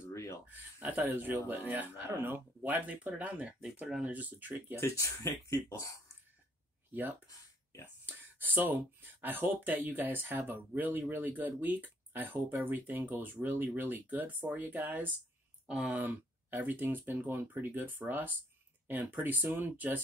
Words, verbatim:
real. I thought it was real, but yeah, I don't know. Why did they put it on there? They put it on there just to trick you. To trick people. Yep. Yes. So, I hope that you guys have a really, really good week. I hope everything goes really, really good for you guys. Um, everything's been going pretty good for us. And pretty soon, just